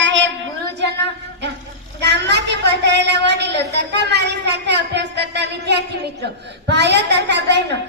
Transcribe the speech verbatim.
સાહેબ, ગુરુજનો, ગામમાંથી પધારેલા વડીલો તથા મારી સાથે અભ્યાસ કરતા વિદ્યાર્થી મિત્રો, ભાઈઓ તથા બહેનો,